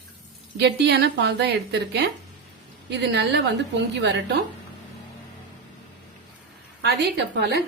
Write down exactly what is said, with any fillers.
கெட்டியான பால் தான் எடுத்திருக்கேன். இது நல்லா வந்து பொங்கி வரட்டும். அதே கப்பால